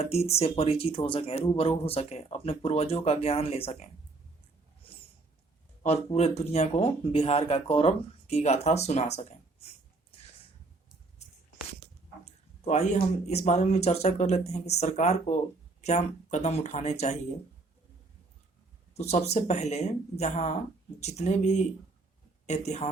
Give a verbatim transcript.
अतीत से परिचित हो सकें, रूबरू हो सकें, अपने पूर्वजों का ज्ञान ले सकें और पूरे दुनिया को बिहार का गौरव की गाथा सुना सकें। तो आइए हम इस बारे में चर्चा कर लेते हैं कि सरकार को क्या कदम उठाने चाहिए। तो सबसे पहले यहाँ जितने भी ऐतिहासिक